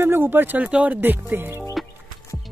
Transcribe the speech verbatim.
हम लोग ऊपर चलते हैं और देखते हैं।